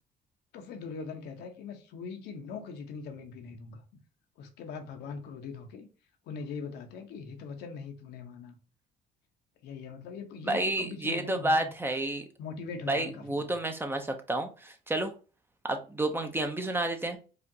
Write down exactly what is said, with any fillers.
तो फिर दुर्योधन कहता है कि मैं सुई की नोक जितनी जमीन भी नहीं दूंगा. उसके बाद भगवान क्रोधित होके उन्हें यही बताते हैं कि हित वचन नहीं तूने माना. यही है मतलब, ये ये भाई उनको पीछे ये तो लेके बात है ही। मोटिवेट होते भाई हैं काफी वो तो ज्यादा. मैं समझ सकता हूँ। चलो अब दो पंक्ति हम भी सुना देते हैं।